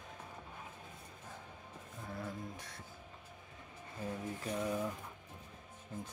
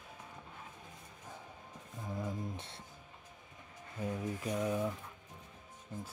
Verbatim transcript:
And here we go.